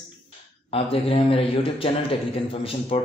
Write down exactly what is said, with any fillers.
आप देख रहे हैं मेरा YouTube channel technical information portal.